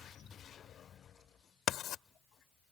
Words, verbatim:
(no speech)